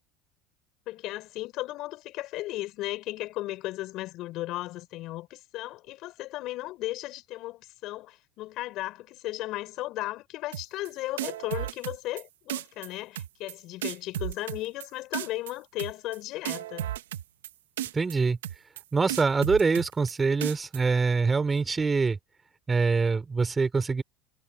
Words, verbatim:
Porque assim todo mundo fica feliz, né, quem quer comer coisas mais gordurosas tem a opção, e você também não deixa de ter uma opção no cardápio que seja mais saudável, que vai te trazer o retorno que você busca, né, que é se divertir com os amigos, mas também manter a sua dieta. Entendi. Nossa, adorei os conselhos, eh, realmente, eh, você conseguiu